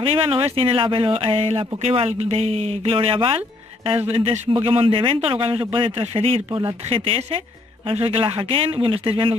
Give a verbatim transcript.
Arriba, ¿no ves? Tiene la, eh, la Pokéball de Gloria Ball. Es un Pokémon de evento, lo cual no se puede transferir por la G T S, a no ser que la hackeen. Bueno, estáis viendo que